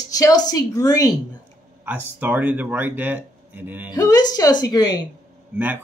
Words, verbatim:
Chelsea Green. I started to write that, and then... Who is Chelsea Green? Matt